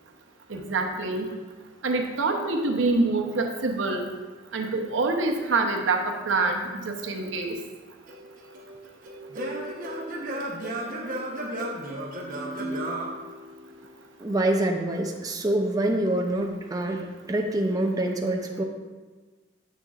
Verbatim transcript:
Exactly. And it taught me to be more flexible and to always have a backup plan just in case. Wise advice. So when you are not uh, trekking mountains or exploring